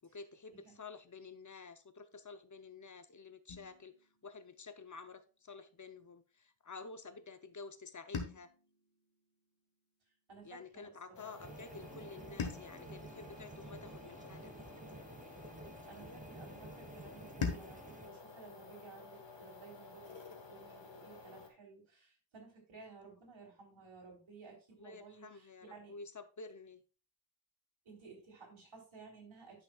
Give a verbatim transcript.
وكانت تحب تصالح بين الناس وتروح تصالح بين الناس اللي متشاكل، واحد متشاكل مع مراته تصالح بينهم، عروسة بدها تتجوز تساعدها. أنا يعني فاهمة كانت بس عطاءة بتعطي لكل الناس، يعني كانت بتحب تعطي أمها كل حاجة. أنا فاكرة الفترة دي يعني أنتِ لمّا كنتِ مثلًا لمّا بييجي عندِك كانت دايمًا بتشكرِك وتقولي كلام حلو، فأنا فاكراها ربنا يرحمها يا رب، هي أكيد الله والله يرحمها يا رب يعني ويصبرني. أنتِ أنتِ ح مش حاسة يعني إنها أكيد